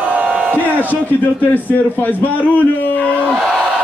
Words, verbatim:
Quem achou que deu terceiro faz barulho!